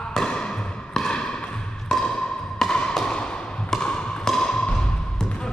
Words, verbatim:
(no speech)